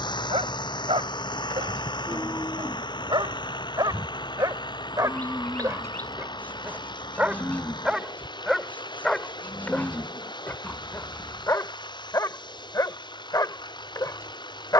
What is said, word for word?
(no speech)